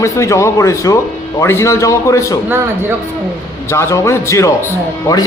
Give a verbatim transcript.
তুমি জমা করেছো অরিজিনাল জমা করেছো? না না জেরক্স যা জমা করেছো জেরক্স।